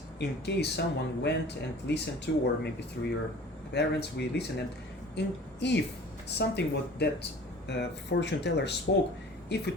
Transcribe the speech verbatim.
in case someone went and listened to, or maybe through your parents we listened, and in, if something what that uh, fortune teller spoke, if it